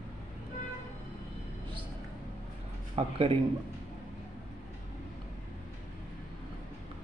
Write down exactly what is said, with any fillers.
occurring